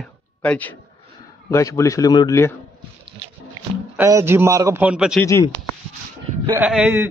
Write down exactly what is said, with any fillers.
guys guys police वाले मुझे लिए ए जी मार को फोन पे छी जी